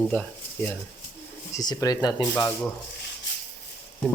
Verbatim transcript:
Yan. Sisiprate natin bago.